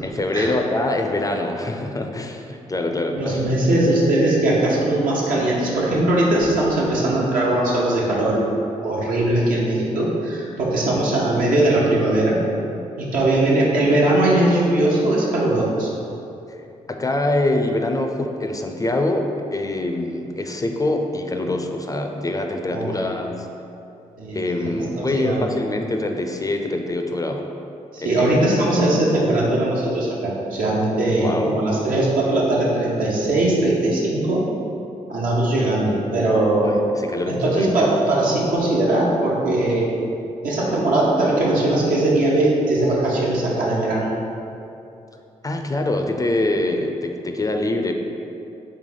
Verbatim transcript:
En febrero acá es verano. Claro, claro. Los meses de ustedes que acá son más calientes. Por ejemplo, ahorita estamos empezando a entrar unas horas de calor horrible aquí en México, porque estamos a medio de la primavera y todavía viene el verano allá es lluvioso, es caluroso. Acá el verano en Santiago eh, es seco y caluroso, o sea, llega a temperaturas eh, muy fácilmente treinta y siete, treinta y ocho grados. Sí, ahorita estamos a esa temperatura nosotros acá, aproximadamente wow. Como a las tres, cuatro de la tarde, treinta y seis, treinta y cinco, andamos llegando, pero entonces para, para sí considerar, porque esa temporada también que mencionas que es de nieve, es de vacaciones acá de verano. Ah, claro, a ti te, te, te queda libre